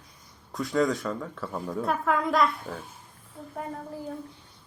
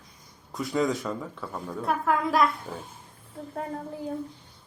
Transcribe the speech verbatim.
Kuş nerede şu anda? Kafamda değil mi? Kafamda. Evet. Dur ben alayım.